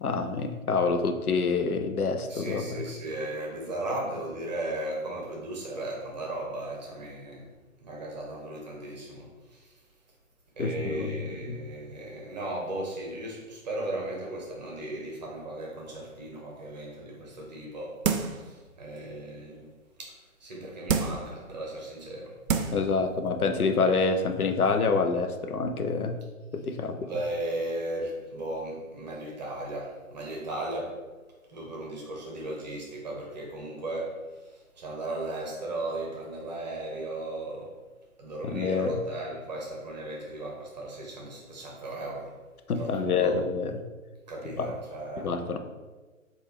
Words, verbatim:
Ah, mi cavolo, tutti Sì, desktop. sì, sì, e Bizarrap devo dire come producer è tanta roba, eh, cioè mi, mi ha gasato anche lui tantissimo. Sì, sì, E... No, boh, sì, io s- spero veramente quest'anno di, di farmi qualche concertino, qualche evento di questo tipo. Eh, sì, perché mi manca, devo essere sincero. esatto, ma pensi di fare sempre in Italia o all'estero, anche se ti capita? Beh, boh, meglio Italia, meglio Italia più per un discorso di logistica, perché comunque cioè andare all'estero, devi prendere l'aereo, È dormire vero, all'hotel, poi sempre un evento ti va a costare seicento settecento euro. è Proprio, vero, è boh, vero. Ti capito? pa- ti Cioè, partono.